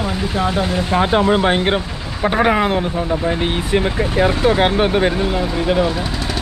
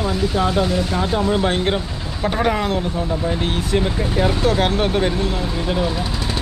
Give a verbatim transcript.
വണ്ടി സ്റ്റാർട്ടാകുന്നില്ല. സ്റ്റാർട്ടാകുമ്പോഴും ഭയങ്കര പട്ടപടാന്ന് പറഞ്ഞ സൗണ്ട്. അപ്പോൾ അതിൻ്റെ ഇ സി എം ഒക്കെ ഇറക്കോ കറണ്ടോ എന്തോ വരുന്നില്ലെന്നാണ് ശ്രീധരൻ പറഞ്ഞത്.